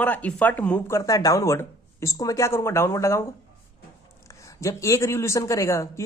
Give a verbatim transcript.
हमारा effort move करता है डाउनवर्ड, इसको मैं क्या करूंगा, डाउनवर्ड लगाऊंगा। जब एक रिवोल्यूशन करेगा,